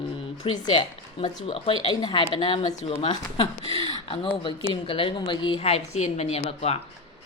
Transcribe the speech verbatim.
ꯐꯨꯔꯤꯠꯁꯦ ꯃꯆꯨ ꯑꯩꯈꯣꯏ ꯑꯩꯅ ꯍꯥꯏꯕꯅ ꯃꯆꯨ ꯑꯃ ꯑꯉꯧꯕ ꯀ꯭ꯔꯤꯝ ꯀꯂꯔꯒꯨꯝꯕꯒꯤ ꯍꯥꯏꯕ ꯆꯦꯟꯕꯅꯦꯕꯀꯣ